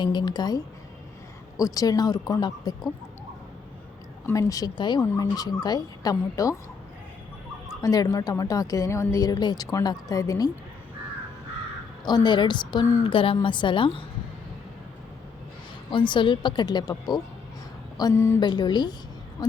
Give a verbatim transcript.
ತೆಂಗಿನಕಾಯಿ, ಹುಚ್ಚೆಳ್ಳನ್ನ ಹುರ್ಕೊಂಡು ಹಾಕಬೇಕು, ಮೆಣಸಿನ್ಕಾಯಿ, ಒಣಮೆಣ್ಸಿನ್ಕಾಯಿ, ಟೊಮೊಟೊ, ಒಂದು ಎರಡು ಮೂರು ಟೊಮೊಟೊ ಹಾಕಿದ್ದೀನಿ, ಒಂದು ಈರುಳ್ಳಿ ಹೆಚ್ಕೊಂಡು ಹಾಕ್ತಾಯಿದ್ದೀನಿ, ಒಂದೆರಡು ಸ್ಪೂನ್ ಗರಂ ಮಸಾಲ, ಒಂದು ಸ್ವಲ್ಪ ಕಡಲೆಪಪ್ಪು, ಒಂದು ಬೆಳ್ಳುಳ್ಳಿ,